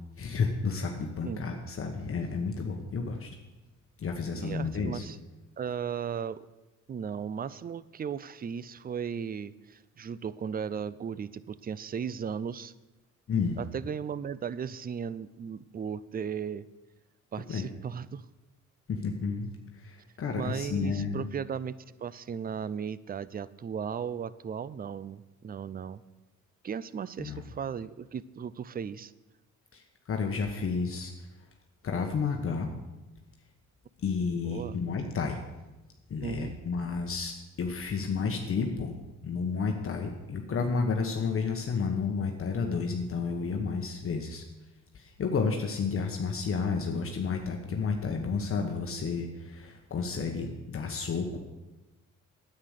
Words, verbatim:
No saco de Hum. pancada, sabe? É é muito bom, eu gosto. Já fizesse E alguma artes vez? marci hã, não, o máximo que eu fiz foi judô quando eu era guri, tipo, eu tinha seis anos. Até Hum. ganhei uma medalhazinha n por ter É. participado. Cara, assim, Mas é propriamente, tipo assim, na minha idade atual, atual não, não, não. Que artes marciais tu Não. faz que tu tu fez? Cara, eu já fiz Krav Maga e Boa. Muay Thai, né? Uhum. Mas eu fiz mais tempo no Muay Thai. E o Krav Maga era só uma vez na semana, no Muay Thai era dois, então eu ia mais vezes. Eu gosto, assim, de artes marciais, eu gosto de Muay Thai, porque Muay Thai é bom, sabe? Você consegue dar soco